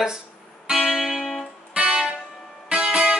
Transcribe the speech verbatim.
Yes.